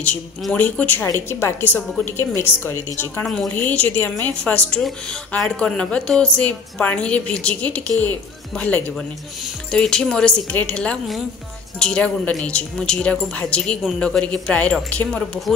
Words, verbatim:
मुढ़ी को छाड़ी बाकी सब को टिके मिक्स कर दीजिए कारण मुढ़ी जदि आम फास्ट ऐड करनबा तो से पानी रे भिजिकी टिके भल लगे। तो ये मोर सिक्रेट है मु जीरा गुंड नहीं मु जीरा को भाजिकी गुंड करके प्राय रखे मोर बहुत